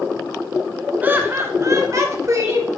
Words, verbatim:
Uh, uh, uh, that's pretty.